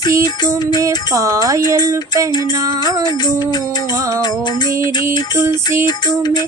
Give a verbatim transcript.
कि तुम्हें पायल पहना दूँ, आओ मेरी तुलसी तुम्हें